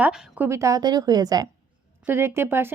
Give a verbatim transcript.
খুবই তাড়াতাড়ি হয়ে যায়। তো দেখতে পাচ্ছেন